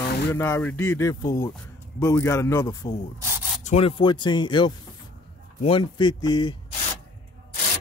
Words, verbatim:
Uh, we done already did that Ford, but we got another Ford. twenty fourteen F one fifty